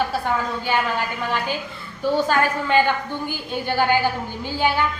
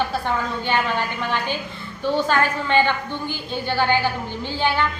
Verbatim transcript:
आपका सामान हो गया है मंगाते मंगाते, तो वो सारा इसमें मैं रख दूंगी, एक जगह रहेगा तो मुझे मिल जाएगा।